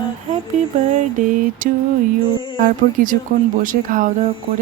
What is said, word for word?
Happy birthday to you. তারপর কিছুক্ষণ বসে খাওয়া দাওয়া করে